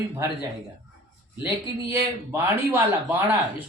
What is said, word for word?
भर जाएगा। लेकिन ये बाणी वाला बाणा,